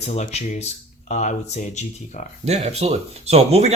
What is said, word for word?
It's a luxurious, uh, I would say, a G T car. Yeah, absolutely. So moving